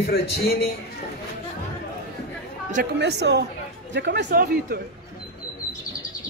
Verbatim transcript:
Fratini. Já começou. Já começou, Vitor.